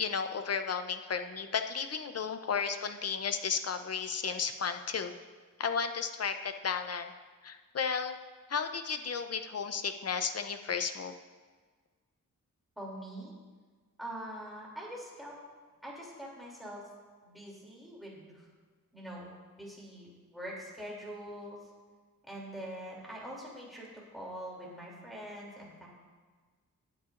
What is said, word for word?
you know, overwhelming for me, but leaving room for spontaneous discovery seems fun too. I want to strike that balance. Well, how did you deal with homesickness when you first moved? For me, uh, I just kept I just kept myself busy with you know busy work schedules, and then I also made sure to call with my friends and family.